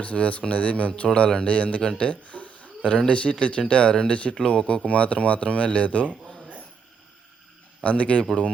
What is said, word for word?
వేసుకునేది మేము చూడాలండి. ఎందుకంటే రెండు షీట్లు ఇచ్చింటే ఆ రెండు షీట్లు ఒక్కొక్క మాత్రం మాత్రమే లేదు. అందుకే ఇప్పుడు